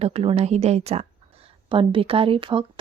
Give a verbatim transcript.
ढकलूनही द्यायचा. पण भिकारी फक्त